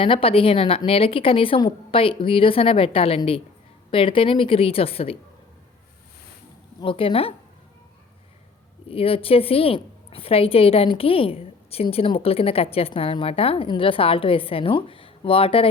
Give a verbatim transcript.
అయినా పదిహేను నెలకి కనీసం ముప్పై వీడియోస్ అయినా పెట్టాలండి, పెడితేనే మీకు రీచ్ వస్తుంది. ఓకేనా? ఇది వచ్చేసి ఫ్రై చేయడానికి చిన్న చిన్న ముక్కల కింద కట్ చేస్తున్నాను అనమాట. ఇందులో సాల్ట్ వేసాను. వాటర్